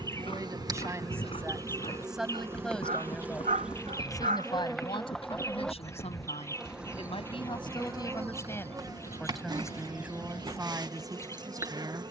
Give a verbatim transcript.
void of the sinuses that had suddenly closed on their boat, signifying want of comprehension of some kind. It might be hostility of understanding, or tones the usual and sighed as he took his chair.